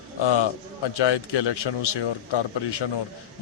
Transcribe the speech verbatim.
पंचायत के इलेक्शनों से और कॉरपोरेशन और